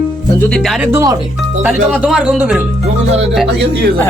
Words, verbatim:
যদি ডাইরেক্ট দোমাবে তাহলে তোমার তোমার গন্ধ বেরোবে।